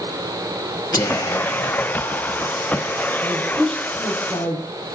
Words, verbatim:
Dare. I wish you would go.